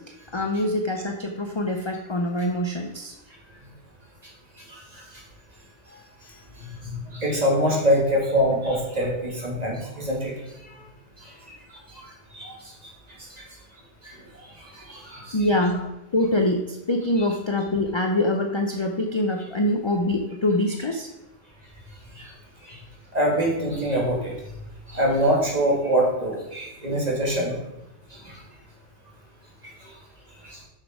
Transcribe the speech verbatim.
Uh, music has such a profound effect on our emotions. It's almost like a form of therapy sometimes, isn't it? Yeah, totally. Speaking of therapy, have you ever considered picking up a new hobby to de-stress? I've been thinking about it. I'm not sure what to. Any suggestion?